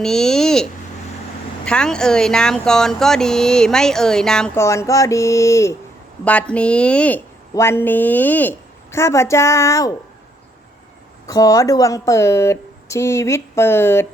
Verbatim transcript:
นี้ทั้งเอ่ยนามกรก็ดีไม่เอ่ยนามกรก็ดีบัดนี้วันนี้ข้าพเจ้าขอดวงเปิดชีวิตเปิด